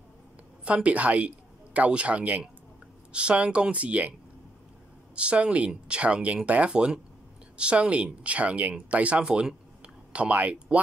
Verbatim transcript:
分別係舊長型、雙工字型、雙連長型第一款、雙連長型第三款同埋